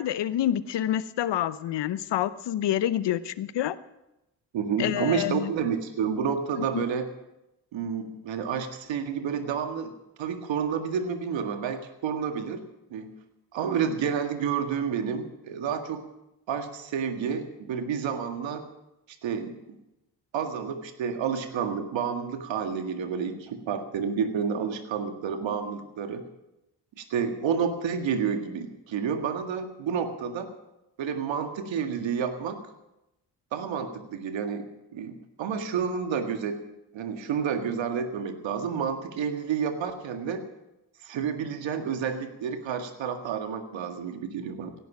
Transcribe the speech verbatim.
de evliliğin bitirilmesi de lazım yani. Sağlıksız bir yere gidiyor çünkü. Hı hı. Ama işte Ee, onu demek istiyorum. Bu noktada böyle hmm, yani aşk, sevgi böyle devamlı tabii korunabilir mi bilmiyorum. Yani belki korunabilir. Hani Ama böyle genelde gördüğüm benim e, daha çok aşk, sevgi böyle bir zamanla işte azalıp işte alışkanlık, bağımlılık haline geliyor. Böyle iki partnerin birbirine alışkanlıkları, bağımlılıkları işte o noktaya geliyor gibi geliyor. Bana da bu noktada böyle mantık evliliği yapmak daha mantıklı geliyor. Yani e, ama şunun da göze yani şunu da göz ardı etmemek lazım. Mantık evliliği yaparken de sevebileceğin özellikleri karşı tarafta aramak lazım gibi geliyor bana.